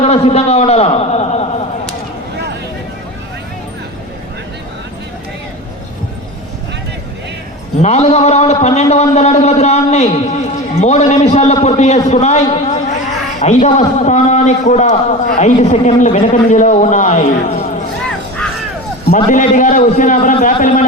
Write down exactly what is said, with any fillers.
సిద్ధంగా ఉండాలా. నాలుగవ రౌండ్ పన్నెండు వందల అడుగుల దూరాన్ని మూడు నిమిషాల్లో పూర్తి చేసుకున్నాయి. ఐదవ స్థానానికి కూడా ఐదు సెకండ్లు వెనుకంజలో ఉన్నాయి. మద్దిరెడ్డి గారు, హుస్సేనాపురం, వేపల్లి